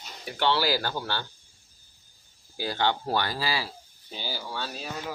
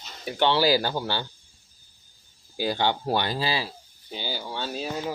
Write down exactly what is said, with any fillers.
เป็นกองเลดนะผมนะโอเคครับหัวแห้งๆโอเคประมาณนี้